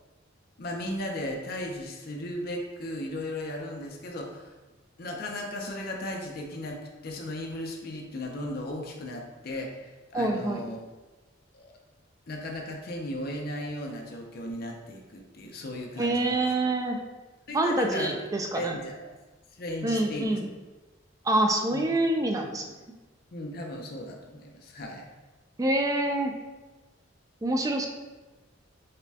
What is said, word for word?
まあ、みんなで対峙するべくいろいろやるんですけど、なかなかそれが対峙できなくて、そのイーグルスピリットがどんどん大きくなって、あはいはい。のなかなか手に負えないような状況になっていくっていう、そういうへ感じなんです。え、フそういうァンタジのがーですかね。ストレンジャー、ストレンうんジスピリッツ。うん。ああ、そういう意味なんですね。うん、多分そうだと思います。はい。へえ、面白そう。